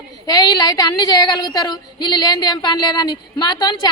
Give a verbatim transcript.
ఏ వీళ్ళు అయితే అన్ని చేయగలుగుతారు, వీళ్ళు లేనిది ఏం పని లేదని మాతో